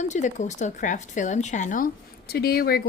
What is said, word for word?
Welcome to the Coastal Craft Film channel. Today we're